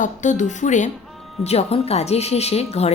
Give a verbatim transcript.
তপ্ত দুপুরে যখন কাজের শেষে ঘরে